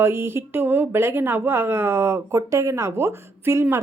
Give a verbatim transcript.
ಈ ಹಿಟ್ಟು ಬೆಳಗ್ಗೆ ನಾವು ಕೊಟ್ಟೆಗೆ ನಾವು ಫಿಲ್ ಮಾಡಿ